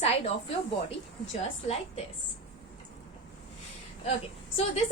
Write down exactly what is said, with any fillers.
side of your body, just like this. Okay, so this